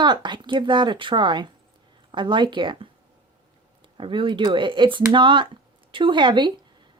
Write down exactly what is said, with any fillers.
I'd give that a try. I like it. I really do. It, it's not too heavy.